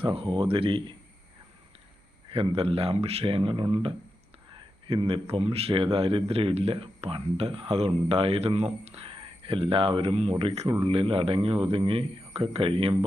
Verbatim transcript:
സഹോദരി, എന്തെല്ലാം വിഷയങ്ങളുണ്ട്. ഇന്നിപ്പം ക്ഷയദാരിദ്ര്യമില്ല, പണ്ട് അതുണ്ടായിരുന്നു. എല്ലാവരും മുറിക്കുള്ളിൽ അടങ്ങി ഒതുങ്ങി ഒക്കെ കഴിയുമ്പോൾ